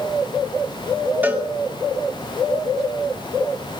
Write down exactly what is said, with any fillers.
(no speech)